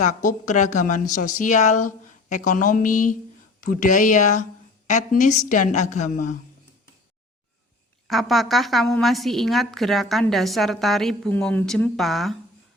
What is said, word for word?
cakup keragaman sosial, ekonomi, budaya, etnis, dan agama. Apakah kamu masih ingat gerakan dasar tari Bungong Jempa?